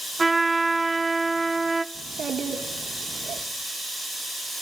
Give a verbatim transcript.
Aduh.